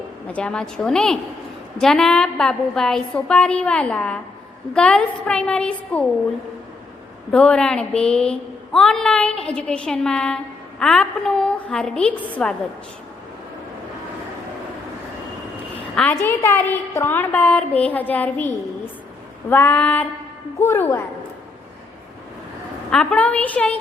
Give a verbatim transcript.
મજામાં છો ને? જનાબ Babubhai Sopariwala girls primary school ધોરણ બે ઓનલાઈન એજ્યુકેશનમાં આપનું હાર્દિક સ્વાગત છે. આજે તારીખ ત્રણ બાર બે હજાર વીસ વાર ગુરુવાર. આપણો વિષય